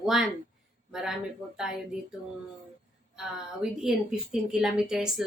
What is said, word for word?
One, marami po tayo ditong uh, within fifteen kilometers